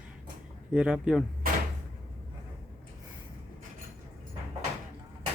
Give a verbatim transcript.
Hirap yun.